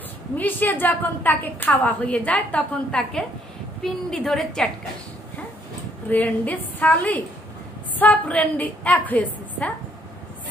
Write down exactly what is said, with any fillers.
মিশে যখন তাকে খাওয়া হয়ে যায় তখন তাকে পিন্ডি ধরে চ্যাটকাস। হ্যাঁ, রেন্ডি শালি, সব রেন্ডি এক হয়েছিস। হ্যাঁ,